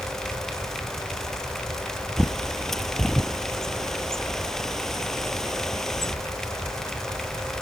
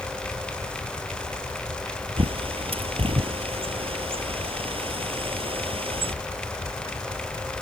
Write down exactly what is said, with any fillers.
(no speech)